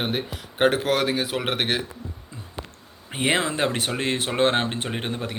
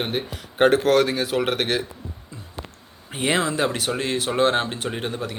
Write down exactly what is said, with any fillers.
வந்து கடுப்பாகுதுங்க சொல்கிறதுக்கு. ஏன் வந்து அப்படி சொல்லி சொல்ல வரேன் அப்படின்னு சொல்லிட்டு வந்து பார்த்திங்கன்னா